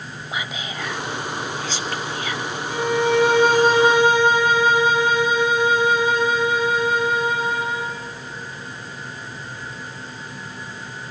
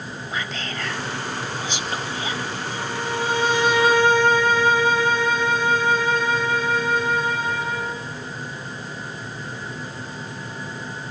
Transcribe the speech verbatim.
Madera es tuya.